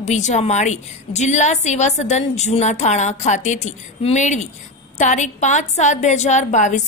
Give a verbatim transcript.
બીજા માળે જિલ્લા સેવા સદન જૂના થાણા ખાતેથી મેળવી તારીખ પાંચ સાત બે હજાર બાવીસ